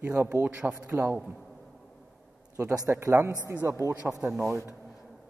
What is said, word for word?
ihrer Botschaft glauben, sodass der Glanz dieser Botschaft erneut